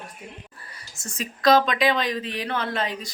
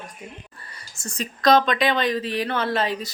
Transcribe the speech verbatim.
so ಸಿಕ್ಕಾಪಟ್ಟೆ ಅವ ಇದು ಏನೂ ಅಲ್ಲ, ಇದು